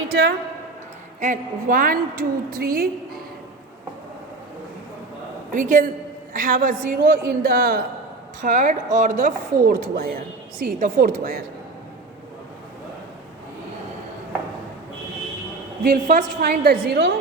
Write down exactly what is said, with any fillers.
and one, two, three. We can have a zero in the third or the fourth wire. See the fourth wire. We'll first find the zero.